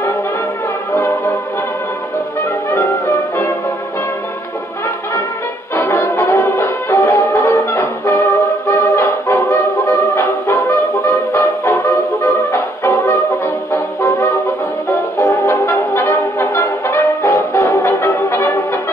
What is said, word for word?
(no speech)